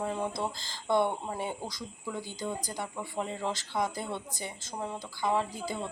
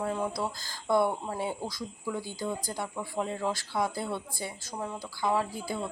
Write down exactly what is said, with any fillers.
সময় মতো মানে ওষুধগুলো দিতে হচ্ছে, তারপর ফলের রস খাওয়াতে হচ্ছে, সময় মতো খাবার দিতে হচ্ছে।